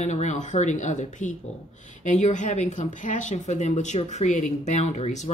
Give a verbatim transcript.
around hurting other people, and you're having compassion for them, but you're creating boundaries, right?